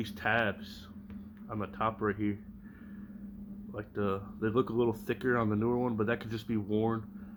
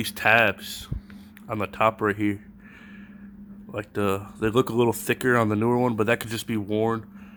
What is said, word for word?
these tabs on the top right here. Like the, they look a little thicker on the newer one, but that could just be worn.